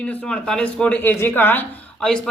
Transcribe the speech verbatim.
तीन सौ अड़तालीस कोड ए जे का है और इस